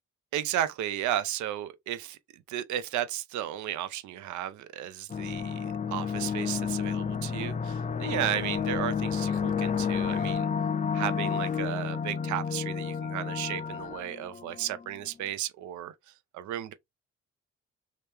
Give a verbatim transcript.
Exactly, yeah, so if th if that's the only option you have as the office space that's available to you, then yeah, I mean, there are things you can look into. I mean, having, like, a big tapestry that you can kinda shape in the way of, like, separating the space or a room